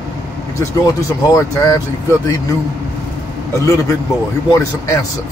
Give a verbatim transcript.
He was just going through some hard times, and he felt that he knew a little bit more. He wanted some answers.